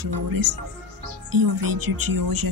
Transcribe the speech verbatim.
senhores, e o vídeo de hoje